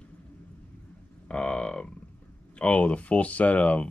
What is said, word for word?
Um, oh, the full set of